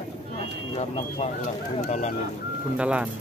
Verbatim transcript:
Karena Pak Buntalan ini. Buntalan.